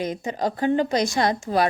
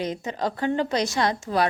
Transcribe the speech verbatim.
तर अखंड पैशात वाढ